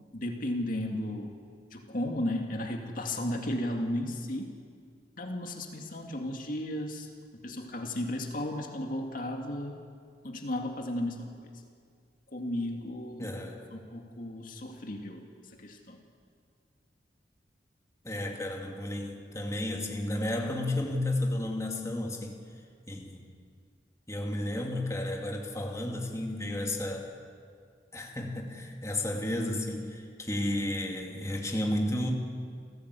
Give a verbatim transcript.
dependendo de como, né, era a reputação daquele aluno em si, dava uma suspensão de alguns dias, a pessoa ficava sem ir para a escola, mas quando voltava, continuava fazendo a mesma coisa. Comigo É. foi um pouco sofrível essa questão. É, cara, no bullying também, assim, na minha época não tinha muito essa denominação, assim, e, e eu me lembro, cara, agora tu falando, assim, veio essa, essa vez, assim, que eu tinha muito